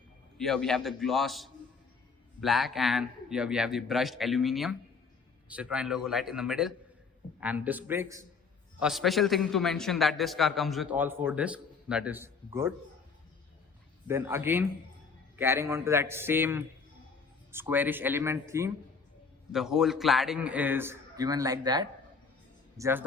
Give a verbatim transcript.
Here we have the gloss black, and here we have the brushed aluminium Citroen logo light in the middle, and disc brakes. A special thing to mention that this car comes with all four discs. That is good. Then again, carrying on to that same squarish element theme, the whole cladding is given like that. Just